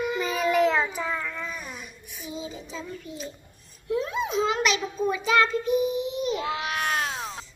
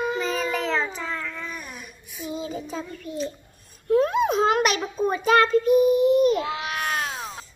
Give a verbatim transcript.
แม่แล้วจ้านี่เดี๋ยวจ้าพี่พี่หอมใบมะกรูดจ้าพี่พี่